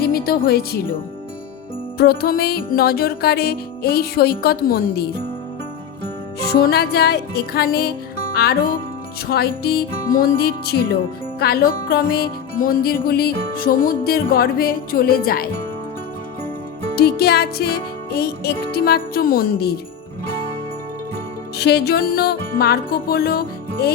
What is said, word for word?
সীমিত হয়েছিল। প্রথমেই নজর কাড়ে এই সৈকত মন্দির। শোনা যায় এখানে আরও ছয়টি মন্দির ছিল। কালক্রমে মন্দিরগুলি সমুদ্রের গর্ভে চলে যায়। টিকে আছে এই একটিমাত্র মন্দির। সেজন্য মার্কো পোলো এই